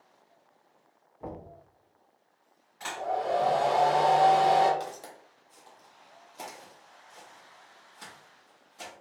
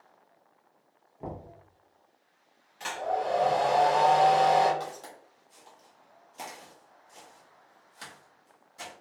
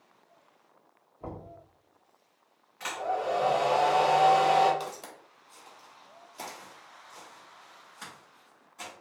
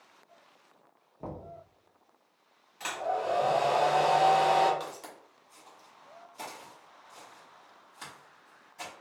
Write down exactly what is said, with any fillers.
(no speech)